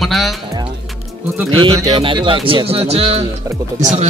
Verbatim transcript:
menang untuk datanya langsung saja diserahkan.